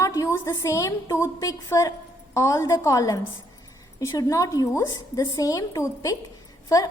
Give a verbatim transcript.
not use the same toothpick for all the columns. You should not use the same toothpick